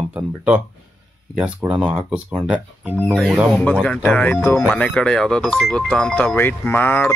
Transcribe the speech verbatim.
ಅಂತಂದ್ಬಿಟ್ಟು ಗ್ಯಾಸ್ ಕೂಡ ಹಾಕಿಸ್ಕೊಂಡೆ. ಇನ್ನೂರ ಒಂಬತ್ತು ಗಂಟೆ ಆಯಿತು. ಮನೆ ಕಡೆ ಯಾವುದಾದ್ರು ಸಿಗುತ್ತಾ ಅಂತ ವೆಯ್ಟ್ ಮಾಡಿ